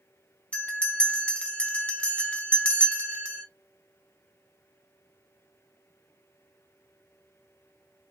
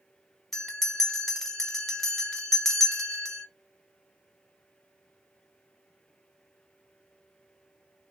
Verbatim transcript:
(no speech)